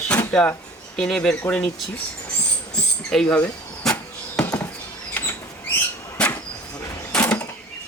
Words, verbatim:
শিটটা টেনে বের করে নিচ্ছি এইভাবে।